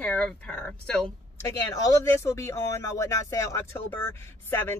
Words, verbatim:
care of her. So again, all of this will be on my Whatnot sale October seventh.